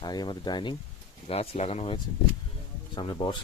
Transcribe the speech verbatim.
আর এই আমাদের ডাইনিং, গাছ লাগানো হয়েছে, সামনে বর্ষা।